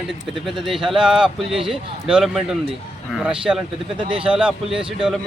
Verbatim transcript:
పెద్ద పెద్ద దేశాలే అప్పులు చేసి డెవలప్మెంట్ ఉంది. రష్యా లాంటి పెద్ద పెద్ద దేశాలే అప్పులు చేసి డెవలప్మెంట్